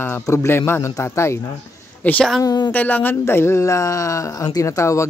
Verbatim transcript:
uh, problema ng tatay, no? Eh siya ang kailangan dahil uh, ang tinatawag